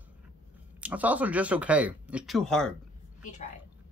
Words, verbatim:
That's also just okay. It's too hard. You try it.